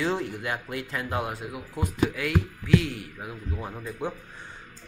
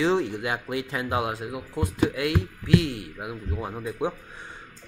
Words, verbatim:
exactly ten dollars. 그래서 cost A, B라는 구조가 완성됐고요.